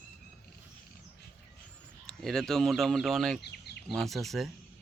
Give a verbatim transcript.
এটা তো মোটামুটি অনেক মাছ আছে।